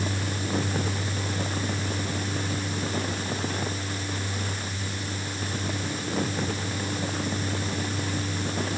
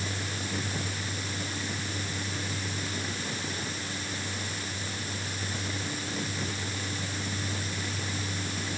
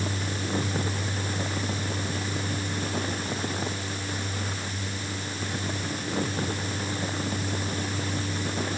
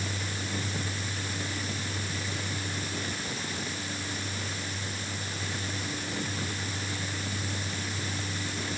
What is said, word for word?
(no speech)